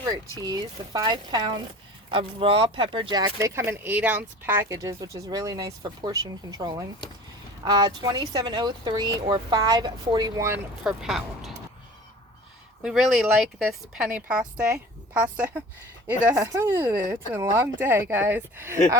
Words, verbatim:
favorite cheese, the five pounds of raw pepper jack. They come in eight ounce packages, which is really nice for portion controlling. Uh, twenty-seven oh three or five forty-one per pound. We really like this penne pasta. Pasta. It, uh, it's been a long day, guys.